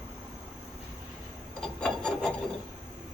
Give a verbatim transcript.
(no speech)